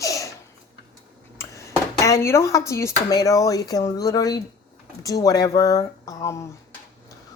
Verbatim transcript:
And you don't have to use tomato. You can literally do whatever um,